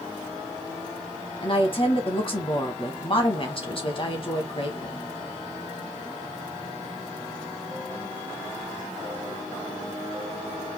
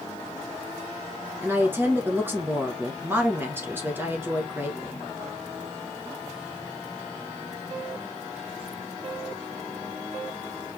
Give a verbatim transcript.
and I attended the Luxembourg with modern masters, which I enjoyed greatly.